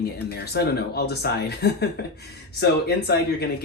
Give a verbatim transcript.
it in there. So I don't know, I'll decide. So inside you're gonna get